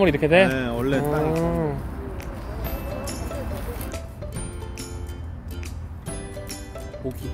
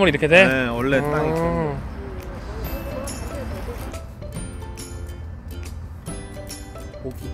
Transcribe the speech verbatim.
이렇게 돼? 네, 원래 딱 이렇게. 고기.